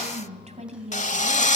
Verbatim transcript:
twenty years